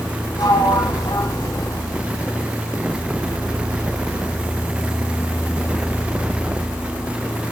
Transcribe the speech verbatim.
(no speech)